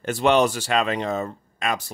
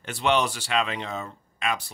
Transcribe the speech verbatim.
as well as just having a absolute